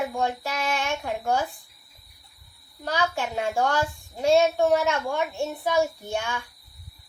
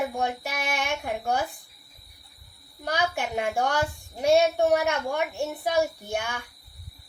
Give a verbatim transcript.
बोलता है खरगोश, माफ करना दोस्त, मैंने तुम्हारा बहुत इंसल्ट किया।